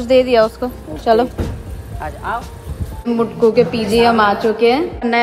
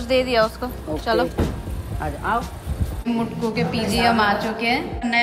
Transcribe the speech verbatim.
दे दिया उसको। चलो आज आओ, मुटको के पीजी हम आ चुके हैं।